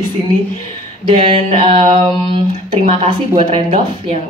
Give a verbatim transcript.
di sini. Dan um, terima kasih buat Randolph yang